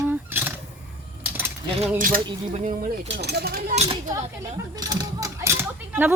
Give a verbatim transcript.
Yan yung iba, igiban yung maliit. Ano?